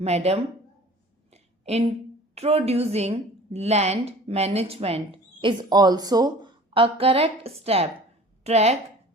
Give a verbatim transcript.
Madam, introducing land management is also a correct step. Track